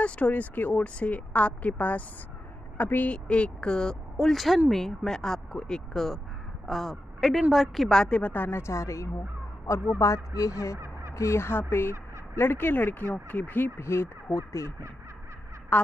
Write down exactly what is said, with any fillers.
Stories की ओर से आपके पास अभी एक उलझन में मैं आपको एक एडिनबर्ग की बातें बताना चाह रही हूँ। और वो बात ये है कि यहाँ पे लड़के लड़कियों के भी भेद होते हैं।